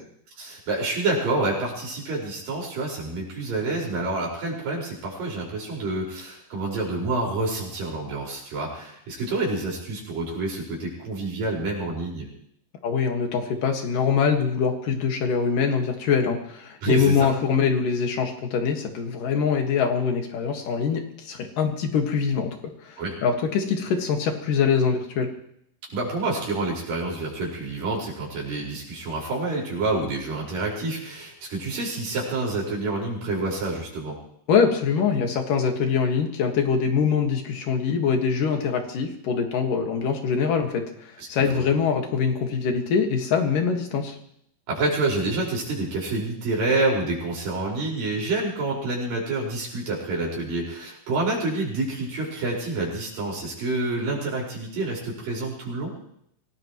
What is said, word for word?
Bah, je suis d'accord, ouais, participer à distance, tu vois, ça me met plus à l'aise. Mais alors après, le problème, c'est que parfois, j'ai l'impression de, comment dire, de moins ressentir l'ambiance, tu vois. Est-ce que tu aurais des astuces pour retrouver ce côté convivial, même en ligne? Alors oui, hein, ne t'en fais pas, c'est normal de vouloir plus de chaleur humaine en virtuel, hein. Les C'est moments ça. informels ou les échanges spontanés, ça peut vraiment aider à rendre une expérience en ligne qui serait un petit peu plus vivante, quoi. Oui. Alors toi, qu'est-ce qui te ferait te sentir plus à l'aise en virtuel? Bah pour moi, ce qui rend l'expérience virtuelle plus vivante, c'est quand il y a des discussions informelles, tu vois, ou des jeux interactifs. Est-ce que tu sais si certains ateliers en ligne prévoient ça, justement? Ouais, absolument. Il y a certains ateliers en ligne qui intègrent des moments de discussion libres et des jeux interactifs pour détendre l'ambiance en général, en fait. Ce Ça qu'il aide faut. vraiment à retrouver une convivialité, et ça, même à distance. Après, tu vois, j'ai déjà testé des cafés littéraires ou des concerts en ligne et j'aime quand l'animateur discute après l'atelier. Pour un atelier d'écriture créative à distance, est-ce que l'interactivité reste présente tout le long?